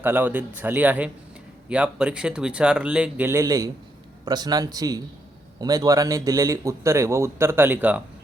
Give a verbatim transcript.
कालावधीत झाली आहे। या परीक्षेत विचारले गेलेले प्रश्नांची उमेदवारांनी दिलेली उत्तरे व उत्तर तालिका